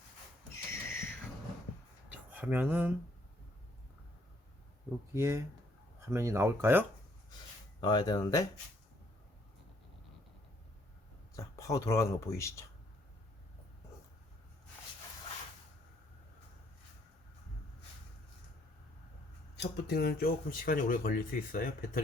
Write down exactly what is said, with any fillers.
자, 화면은 여기에 화면이 나올까요? 나와야 되는데, 자, 파워 돌아가는 거 보이시죠? 첫 부팅은 조금 시간이 오래 걸릴 수 있어요. 배터리